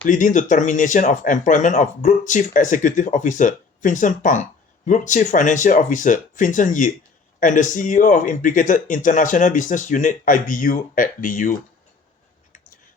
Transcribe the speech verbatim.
leading to termination of employment of Group Chief Executive Officer Vincent Pang, Group Chief Financial Officer Vincent Yip, and the C E O of implicated International Business Unit I B U at Liu.